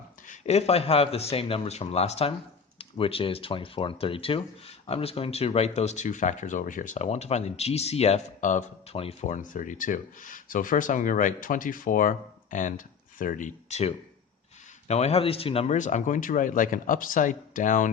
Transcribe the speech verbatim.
If I have the same numbers from last time, which is twenty-four and thirty-two, I'm just going to write those two factors over here. So I want to find the G C F of twenty-four and thirty-two. So first I'm going to write twenty-four and thirty-two. Now when I have these two numbers, I'm going to write like an upside down